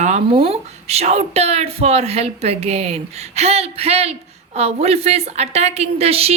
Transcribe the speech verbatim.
Ramu shouted for help again. Help, help! A wolf is attacking the sheep.